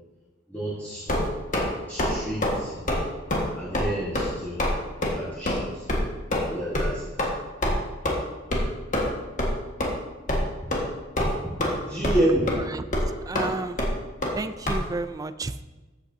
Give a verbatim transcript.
not strict adherence to traditions. Yeah, that's it. Do you hear me? Right. Um, thank you very much